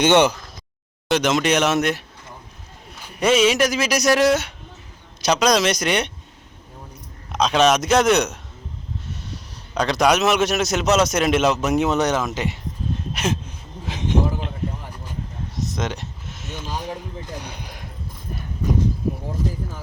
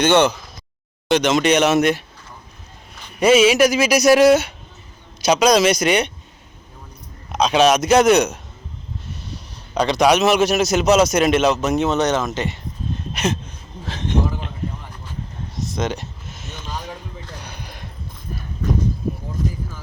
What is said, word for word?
ఇదిగో దమ్ము టీ ఎలా ఉంది? ఏ ఏంటి అది పెట్టేశారు? చెప్పలేదా మేస్త్రి? అక్కడ అది కాదు, అక్కడ తాజ్మహల్కి వచ్చినట్టు శిల్పాలు వస్తాయండి ఇలా భంగిమలో ఇలా ఉంటాయి. సరే